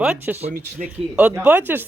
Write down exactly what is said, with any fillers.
Бачиш? Помічники. От бачиш,